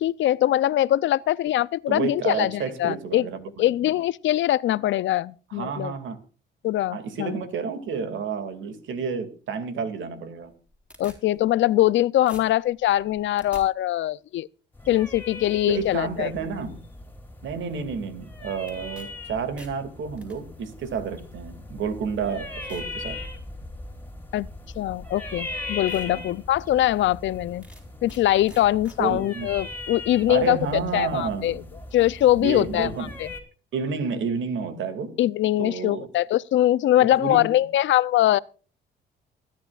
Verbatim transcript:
ठीक है, तो मतलब मेरे को तो लगता है फिर यहाँ पे तो पूरा वो दिन एक चला अच्छा जाएगा। एक्सपीरियंस होगा अगर आप एक लोग। एक दिन इसके लिए रखना पड़ेगा, हाँ मतलब हाँ हाँ। पूरा। हाँ इसीलिए हाँ। तो मैं कह रहा हूँ कि आ, ये इसके लिए टाइम निकाल के जाना पड़ेगा। ओके, तो मतलब दो दिन तो हमारा फिर चार मीनार और अ, ये फिल्म सिटी के लिए तो ही एक चला काम करते हैं जाएगा। ना। नहीं नहीं नहीं नहीं नहीं नहीं। अ, चार मीनार को हम लोग इसके साथ रखते हैं, गोलकुंडा फोर्ट के साथ। अच्छा, ओके। गोलकुंडा फूड, हाँ सुना है वहां पे मैंने। कुछ light on goal sound evening अरे का कुछ अच्छा है वहां पे। हाँ, जो शो भी ये होता है वहां गोलकुंडा पे। इवनिंग में इवनिंग में होता है वो। इवनिंग में तो शो होता है, तो सुन, सुन- वो मतलब पूरी। मॉर्निंग में हम